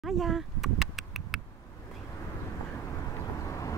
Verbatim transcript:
Ah ja.